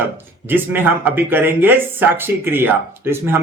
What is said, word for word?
जिसमें हम अभी करेंगे साक्षी क्रिया। तो इसमें हम